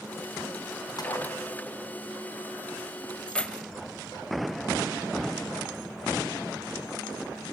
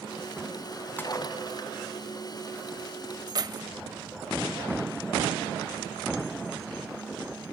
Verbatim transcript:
(no speech)